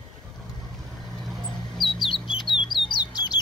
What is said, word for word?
(no speech)